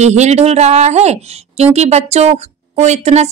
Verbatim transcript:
हिल डुल रहा है, क्योंकि बच्चों को इतना